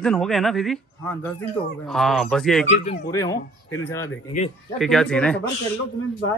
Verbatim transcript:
दिन हो गए ना फिर? हाँ दस दिन तो हो गए। हाँ बस ये एक एक दिन पूरे हों फिर इंशाल्लाह देखेंगे कि क्या सीन है।